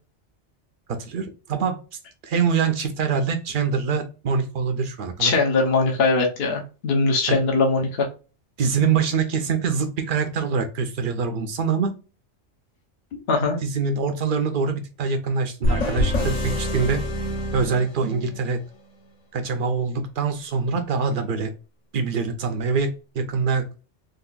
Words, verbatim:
Katılıyorum. Ama en uyan çift herhalde Chandler'la Monica olabilir şu ana kadar. Chandler, Monica, evet ya. Dümdüz Chandler'la Monica. Dizinin başında kesinlikle zıt bir karakter olarak gösteriyorlar bunu sana ama Aha. dizinin ortalarına doğru bir tık daha yakınlaştığında, arkadaşlıkla geçtiğinde özellikle o İngiltere kaçamağı olduktan sonra daha da böyle birbirlerini tanımaya ve yakınlığa